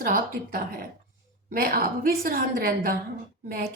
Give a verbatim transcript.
ਸਰਾਪ ਦਿੱਤਾ ਹੈ। ਮੈਂ ਆਪ ਵੀ ਸਰਹੰਦ ਰਹਿੰਦਾ ਹਾਂ। ਮੈਂ